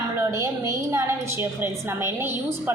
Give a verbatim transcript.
நம்மளுடைய மெயினான விஷயம் ஃப்ரெண்ட்ஸ், நம்ம என்ன யூஸ் பண்ண